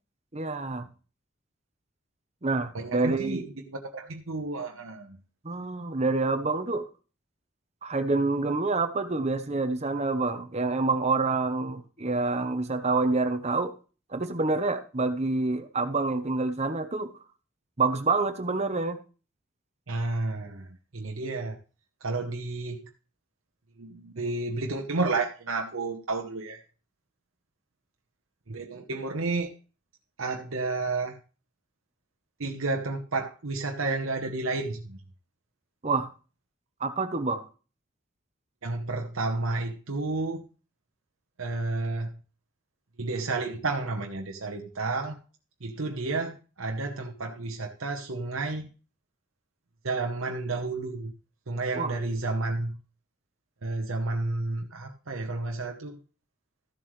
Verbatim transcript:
Iya. Nah, Kebanyakan sih dari di tempat-tempat gitu, heeh. hmm, dari Abang tuh hidden gemnya apa tuh biasanya di sana, Bang? Yang emang orang yang wisatawan jarang tahu, tapi sebenarnya bagi Abang yang tinggal di sana tuh bagus banget sebenarnya. Nah, ini dia. Kalau di di Belitung Timur lah yang aku tahu dulu ya. Di Belitung Timur nih ada tiga tempat wisata yang nggak ada di lain sebenarnya. Wah, apa tuh, Bang? Yang pertama itu eh, di Desa Lintang namanya, Desa Lintang. Itu dia ada tempat wisata sungai zaman dahulu. Sungai yang Wah, dari zaman eh, zaman apa ya kalau nggak salah tuh